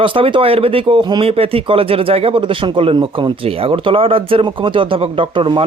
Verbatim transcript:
প্রস্তাবিত আয়ুর্বেদিক ও হোমিওপ্যাথিক কলেজের জায়গা পরিদর্শন করলেন মুখ্যমন্ত্রী। আগরতলা রাজ্যের মুখ্যমন্ত্রী অধ্যাপক ডক্টর